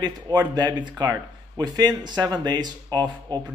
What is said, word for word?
credit or debit card within seven days of opening